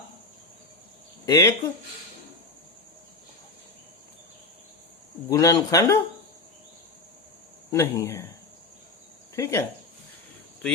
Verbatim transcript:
एक गुणनखंड नहीं है। ठीक है।